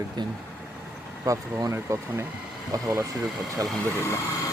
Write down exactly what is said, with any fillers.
একদিন প্রাতঃভ্রমণের কথনে কথা বলার সুযোগ হচ্ছে, আলহামদুলিল্লাহ।